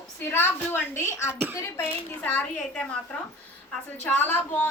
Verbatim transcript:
సిరా బ్లూ అండి, అద్దరి పోయింది శారీ అయితే మాత్రం, అసలు చాలా బాగుంది.